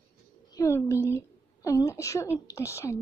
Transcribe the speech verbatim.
Maybe. I'm not sure if the sun